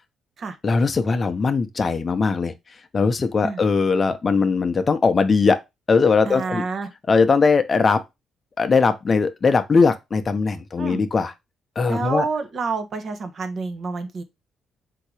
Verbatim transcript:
ค่ะเรารู้สึกว่าเรามั่นใจมากๆเลยเรารู้สึกว่าเออาอเรามันมันมันจะต้องออกมาดีอะเรารู้สึกว่าเราต้องอาเราจะต้องได้รับอ่าได้รับในได้รับเลือกในตำแหน่งตรงอืมนี้ดีกว่าเออเพแล้วราะว่า เราประชาสัมพันธ์ตัวเองประมาณกี่